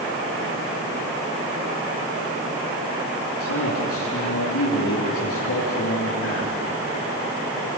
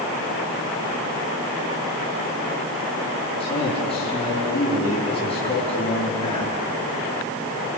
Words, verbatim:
Scientists now believe it is Dr.